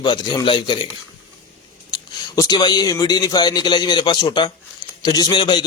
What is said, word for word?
बात नहीं, हम लाइव करेंगे। उसके बाद ये ह्यूमिडिफायर निकला जी मेरे पास छोटा, तो जिस मेरे भाई